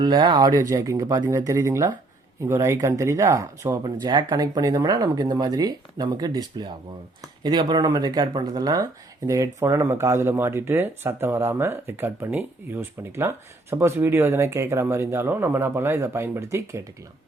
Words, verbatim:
இல்லை audio jack இங்கே பார்த்தீங்களா, தெரியுதுங்களா, இங்கே ஒரு ஐக்கான் தெரியுதா. ஸோ அப்போ ஜாக் கனெக்ட் பண்ணியிருந்தோம்னா நமக்கு இந்த மாதிரி நமக்கு டிஸ்பிளே ஆகும். இதுக்கப்புறம் நம்ம ரெக்கார்ட் பண்ணுறதெல்லாம் இந்த ஹெட்ஃபோனை நம்ம காதில் மாட்டிட்டு சத்தம் வராமல் ரெக்கார்ட் பண்ணி யூஸ் பண்ணிக்கலாம். சப்போஸ் வீடியோ எதனா கேட்குற மாதிரி இருந்தாலும் நம்ம என்ன பண்ணலாம், இதை பயன்படுத்தி கேட்டுக்கலாம்.